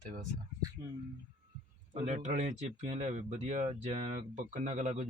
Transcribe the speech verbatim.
ਤੇ ਬਸ ਹੂੰ ਲੈਟਰ ਵਾਲੀਆਂ ਚੇਪੀਆਂ ਲਿਆਵੇ ਵਧੀਆ ਜੈਨ ਕਿੰਨਾ ਕੁ ਲੱਗ